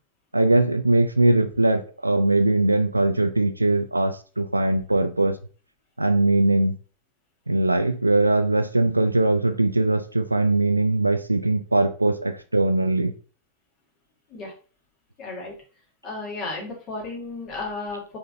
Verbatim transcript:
I guess it makes me reflect. Uh, maybe Indian culture teaches us to find purpose and meaning in life, whereas Western culture also teaches us to find meaning by seeking purpose externally. Yeah, you're right. Uh, yeah, in the foreign, uh, for